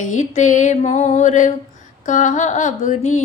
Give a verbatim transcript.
कहते मोर कहा अब नी